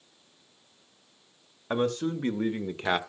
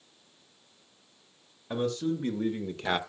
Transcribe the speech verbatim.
I will soon be leaving the cafe.